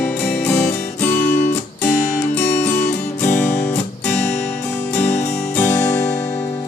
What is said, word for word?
(no speech)